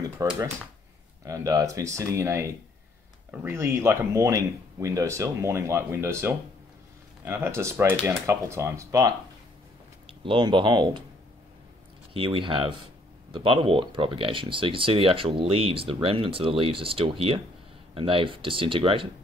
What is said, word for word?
the progress, and uh, it's been sitting in a, a really like a morning windowsill, morning light windowsill, and I've had to spray it down a couple times, but lo and behold, here we have the butterwort propagation. So you can see the actual leaves, the remnants of the leaves are still here, and they've disintegrated.